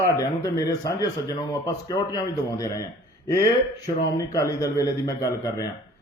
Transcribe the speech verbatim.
ਤੁਹਾਡਿਆਂ ਨੂੰ ਤੇ ਮੇਰੇ ਸਾਂਝੇ ਸੱਜਣਾਂ ਨੂੰ ਆਪਾਂ ਸਿਕਿਉਰਟੀਆਂ ਵੀ ਦਿਵਾਉਂਦੇ ਰਹੇ ਹਾਂ। ਇਹ ਸ਼੍ਰੋਮਣੀ ਅਕਾਲੀ ਦਲ ਵੇਲੇ ਦੀ ਮੈਂ ਗੱਲ ਕਰ ਰਿਹਾ।